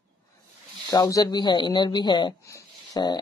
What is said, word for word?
trouser भी है, inner भी है,